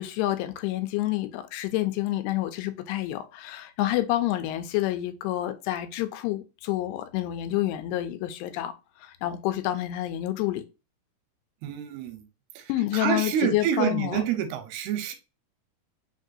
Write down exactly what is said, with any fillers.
需要点科研经历的实践经历，但是我其实不太有。然后他就帮我联系了一个在智库做那种研究员的一个学长，然后过去当他他的研究助理。嗯，嗯，就相他当于直接是这个帮我你的这个导师是